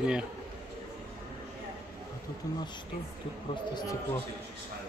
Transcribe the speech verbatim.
Не. А тут у нас что? Тут просто стекло.